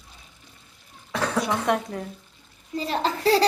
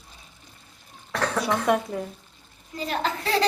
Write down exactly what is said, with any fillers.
Sprzątakle.